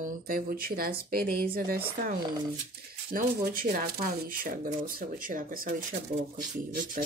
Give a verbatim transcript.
Ponta, eu vou tirar a aspereza desta unha. Não vou tirar com a lixa grossa, vou tirar com essa lixa bloco aqui. Vou